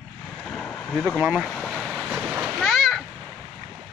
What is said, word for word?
Itu ke mama.